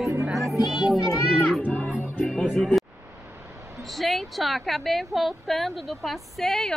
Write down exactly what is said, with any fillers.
Gente, ó, acabei voltando do passeio.